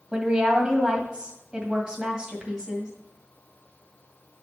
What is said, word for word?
When reality lights, it works masterpieces.